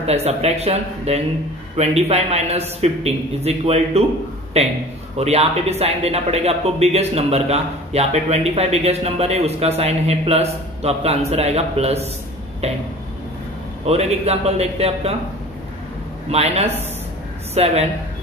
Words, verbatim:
the subtraction, then twenty-five minus fifteen is equal to ten। और यहाँ पे भी साइन देना पड़ेगा आपको बिगेस्ट नंबर का। यहाँ पे पच्चीस बिगेस्ट नंबर है, उसका साइन है प्लस, तो आपका आंसर आएगा प्लस टेन। और एक एग्जांपल देखते हैं आपका माइनस सेवन